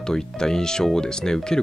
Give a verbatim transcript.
といった印象をですね受ける